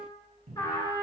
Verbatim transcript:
(no speech)